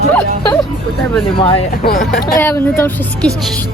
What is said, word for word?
У тебе немає. Вони там щось якісь